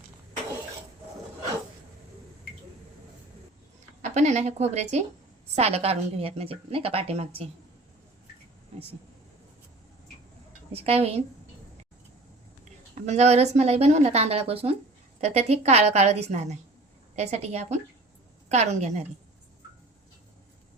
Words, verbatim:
आपण आहे ना हे खोबऱ्याची सालं काढून घेऊयात, म्हणजे नाही का पाठीमागची अशी. म्हणजे काय होईल, आपण जेव्हा रसमलाई बनवू ना तांदळापासून तर त्यात हे काळं काळं दिसणार नाही, त्यासाठी हे आपण काढून घेणार आहे.